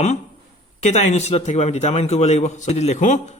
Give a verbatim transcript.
কেইটা ইউনিট চেলত থাকিব আমি ডিটাৰমাইন কৰিব লাগিব। যদি লিখো